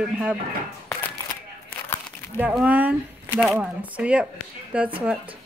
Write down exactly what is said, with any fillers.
don't have that one, that one. So yep, that's what